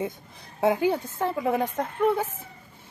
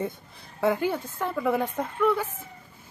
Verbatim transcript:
Para arriba, tú sabes, por lo de las arrugas.